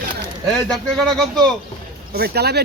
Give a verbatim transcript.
এই জাটকা কাটা কত? ওকে চালাবে